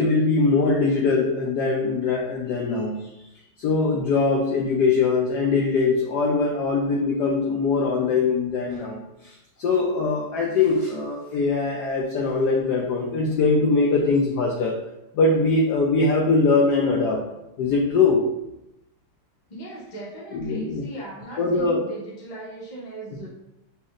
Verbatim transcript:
will be more digital than than now. So jobs, educations, and daily lives all will all will become more online than now. So uh, I think uh, A I apps and online platform it's going to make a things faster, but we uh, we have to learn and adapt. Is it true? Yes, definitely. See, I'm not For saying the digitalization is